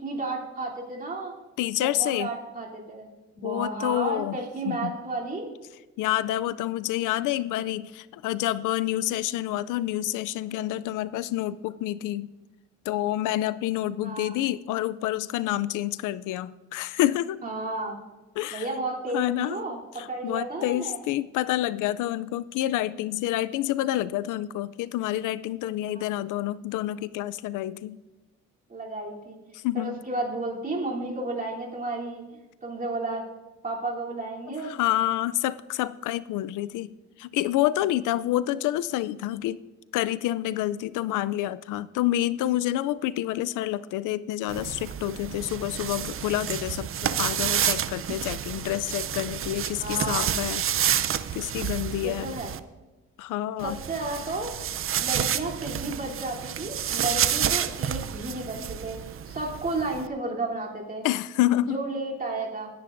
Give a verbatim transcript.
इतनी डांट खाते थे ना, टीचर से। बहुत डांट खाते थे। वो तो बहुत, स्पेशली मैथ्स वाली। याद है, वो तो मुझे याद है। एक बारी अ, जब न्यू सेशन हुआ था और न्यू सेशन के अंदर तुम्हारे पास नोटबुक नहीं थी, तो मैंने अपनी नोटबुक दे दी हाँ और ऊपर उसका नाम चेंज कर दिया। हाँ, भैया बहुत तेज है ना, थी वो, पकड़ लिया बहुत था तेज मैंने। थी। पता लग गया था उनको कि ये राइटिंग से राइटिंग से पता लग गया था उनको कि ये तुम्हारी राइटिंग तो नहीं आई। देना दोनों दोनों की क्लास लगाई थी। लगाई थी। फिर उसके बाद बोलती है मम्मी को बुलाएंगे तुम्हारी, तुमसे बोला पापा को बुलाएंगे। हाँ, सब सबका ही बोल रही थी। ए, वो तो नहीं था, वो तो चलो सही था कि करी थी हमने गलती तो मान लिया था। तो मेन तो मुझे ना वो पीटी वाले सर लगते थे, इतने ज्यादा स्ट्रिक्ट होते थे। सुबह सुबह बुलाते थे सबको, आ जाओ चेक करते, चेकिंग ड्रेस चेक करने के लिए किसकी साफ है हाँ, किसकी गंदी ये है। तो है। हाँ। सबसे ज्यादा तो लड़कियां फिर भी बच जाती थी, लड़के तो एक भी नहीं बचते थे। सबको लाइन से मुर्गा बनाते थे जो लेट आएगा।